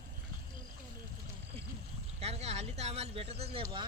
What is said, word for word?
कारण काय हल्ली तर आम्हाला भेटतच नाही बा.